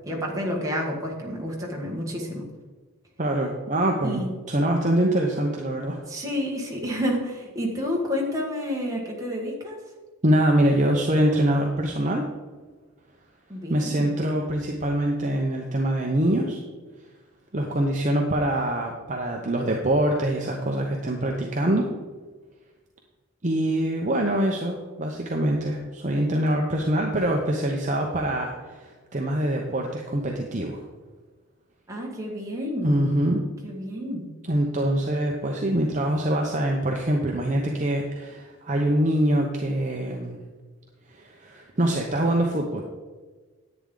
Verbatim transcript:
Y aparte de lo que hago, pues que me gusta también muchísimo. Claro, ah, pues Y suena bastante interesante, la verdad. sí, sí. ¿Y tú cuéntame a qué te dedicas? Nada, mira, yo soy entrenador personal, me Bien. centro principalmente en el tema de niños, los condiciono para, para los deportes y esas cosas que estén practicando. Y bueno, eso, básicamente, soy entrenador personal, pero especializado para temas de deportes competitivos. Ah, qué bien. Ujú. Qué bien. Entonces, pues sí, mi trabajo se basa en, por ejemplo, imagínate que hay un niño que, no sé, está jugando fútbol